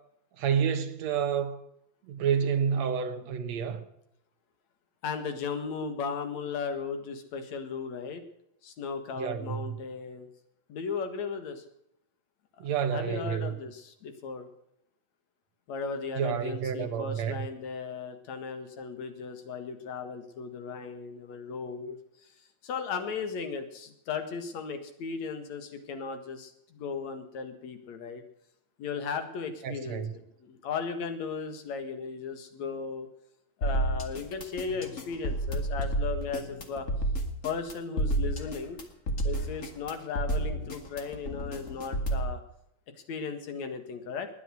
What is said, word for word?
highest uh, bridge in our India. And the Jammu Baramulla road is special route, right? Snow Yeah, covered yeah, mountains. Do you agree with this? yeah, yeah, I Have you heard of agree. this before? Whatever the Yeah, I elegant heard sea about that. coastline there, tunnels and bridges while you travel through the rain, even roads. It's all amazing. It's that is some experiences you cannot just go and tell people, right? You'll have to That's experience right. it. All you can do is like you know, you just go. Uh, you can share your experiences as long as if a person who's listening, if he's not traveling through train, you know, is not uh, experiencing anything. Correct?